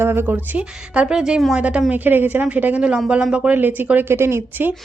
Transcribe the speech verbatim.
ভাবে করছি। তারপরে যেই ময়দাটা মেখে রেখেছিলাম সেটা কিন্তু লম্বা লম্বা করে লেচি করে কেটে নিচ্ছি।